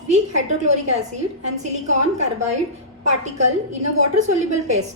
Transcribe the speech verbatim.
weak hydrochloric acid and silicon carbide particle in a water soluble paste.